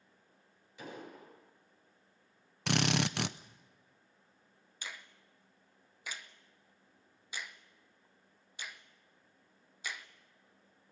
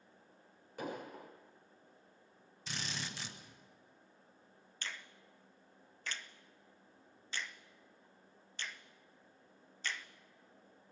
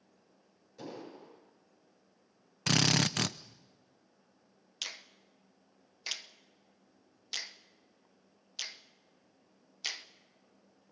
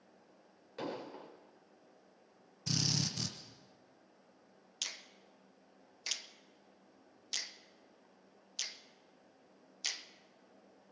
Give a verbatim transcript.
(no speech)